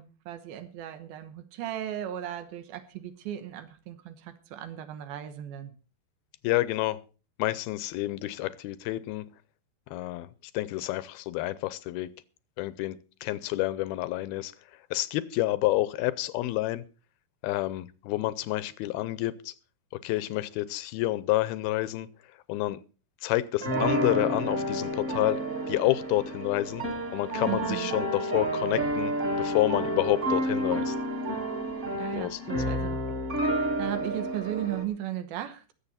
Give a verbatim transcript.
quasi entweder in deinem Hotel oder durch Aktivitäten einfach den Kontakt zu anderen Reisenden? Ja, genau. Meistens eben durch Aktivitäten. Äh, ich denke, das ist einfach so der einfachste Weg, irgendwen kennenzulernen, wenn man alleine ist. Es gibt ja aber auch Apps online, ähm, wo man zum Beispiel angibt, okay, ich möchte jetzt hier und dahin reisen und dann zeigt das andere an auf diesem Portal, die auch dorthin reisen und dann kann man sich schon davor connecten, bevor man überhaupt dorthin reist. Ja, ja, Sowas stimmt. gibt's auch. Also, da habe ich jetzt persönlich noch nie dran gedacht.